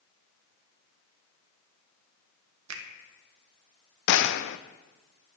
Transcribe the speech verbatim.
(no speech)